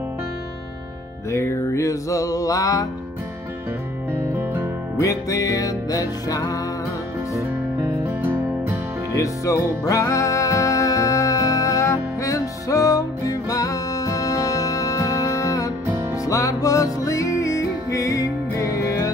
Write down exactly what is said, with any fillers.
There is a light within that shines. It is so bright and so divine. This light was leading